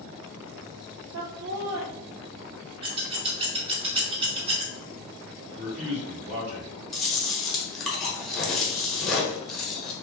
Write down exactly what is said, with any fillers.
Refuse to watch it.